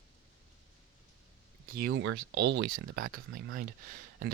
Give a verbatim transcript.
You were always in the back of my mind, and